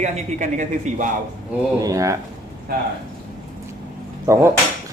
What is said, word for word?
ที่ฮิตกันนี่ก็คือสี่วาล์วโอ้นี่ฮะใช่สอง